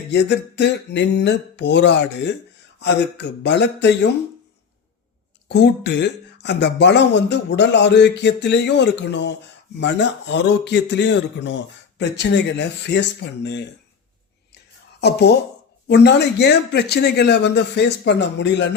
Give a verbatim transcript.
எதிர்த்து நின்று போராடு, அதுக்கு பலத்தையும் கூட்டு. அந்த பலம் வந்து உடல் ஆரோக்கியத்திலையும் இருக்கணும், மன ஆரோக்கியத்திலையும் இருக்கணும். பிரச்சனைகளை ஃபேஸ் பண்ணு. அப்போது உன்னால் ஏன் பிரச்சனைகளை வந்து ஃபேஸ் பண்ண முடியலன்னா